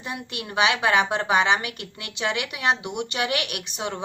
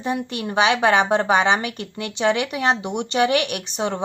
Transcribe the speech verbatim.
धन तीन वाई बराबर बारह में कितने चर है, तो यहाँ दो चर है, एक्स और